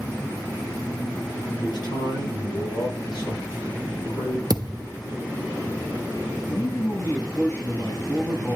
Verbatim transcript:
It's time to go off to something great. Let me give you a portion of my former